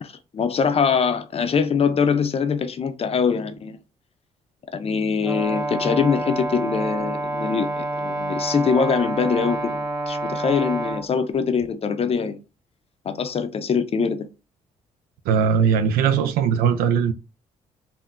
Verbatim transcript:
ما هو بصراحة أنا شايف إن هو الدوري ده السنة دي ما كانش ممتع أوي يعني. يعني ما كانش عاجبني حتة ال- إن ال- السيتي واجع من بدري أوي كده. مش متخيل إن إصابة رودري للدرجة دي هتأثر التأثير الكبير ده. ده يعني في ناس اصلا بتحاول تقلل